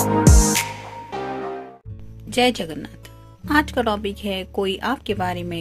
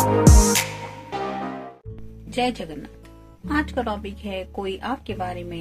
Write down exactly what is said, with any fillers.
जय जगन्नाथ। आज का टॉपिक है कोई आपके बारे में